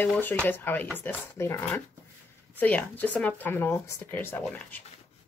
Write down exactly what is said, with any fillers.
I will show you guys how I use this later on. So yeah, just some abdominal stickers that will match.